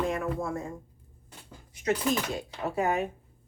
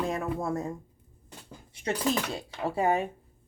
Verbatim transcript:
man or woman strategic, okay?